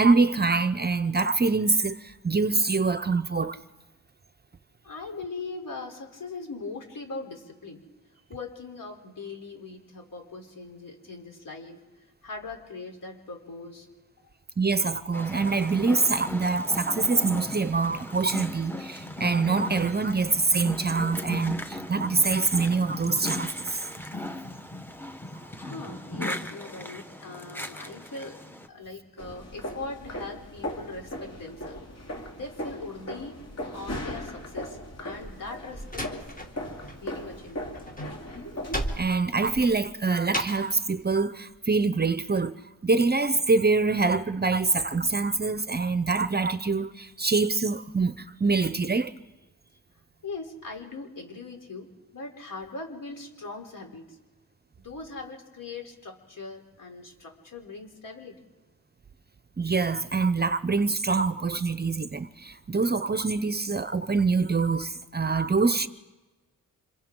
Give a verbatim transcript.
can be kind, and that feelings gives you a comfort. I believe uh, success is mostly about discipline. Working out daily with a purpose change, changes life. Hard work creates that purpose. Yes, of course, and I believe si- that success is mostly about opportunity, and not everyone gets the same chance, and luck decides many of those chances. Ah, yes, you are right. Uh, I feel uh, like uh, effort help people respect themselves. They feel worthy on their success, and that respect is very much important. And I feel like uh, luck helps people feel grateful. They realize they were helped by circumstances, and that gratitude shapes hum- humility, right? Yes, I do agree with you, but hard work builds strong habits. Those habits create structure, and structure brings stability. Yes, and luck brings strong opportunities. Even those opportunities uh, open new doors. Uh, doors